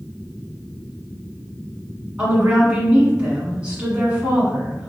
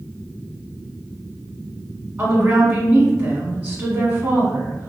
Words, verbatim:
On the ground beneath them stood their father,